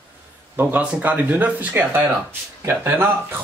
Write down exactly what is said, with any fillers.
Donc, als een kan niet doen, verschijt hij dan. Kijk, hij nou.